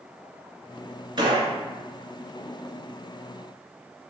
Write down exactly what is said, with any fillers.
(no speech)